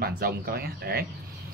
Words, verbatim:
bản rồng các bác nhé. Đấy.